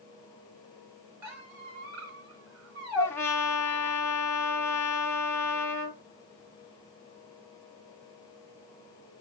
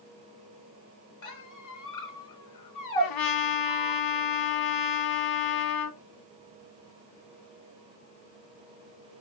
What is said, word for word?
(no speech)